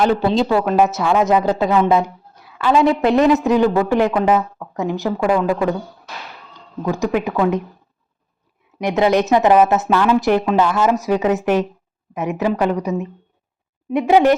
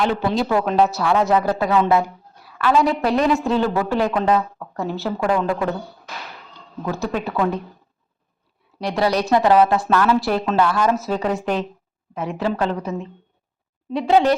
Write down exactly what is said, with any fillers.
పాలు పొంగిపోకుండా చాలా జాగ్రత్తగా ఉండాలి. అలానే పెళ్ళైన స్త్రీలు బొట్టు లేకుండా ఒక్క నిమిషం కూడా ఉండకూడదు. గుర్తుపెట్టుకోండి, నిద్ర లేచిన తర్వాత స్నానం చేయకుండా ఆహారం స్వీకరిస్తే దరిద్రం కలుగుతుంది. నిద్ర లే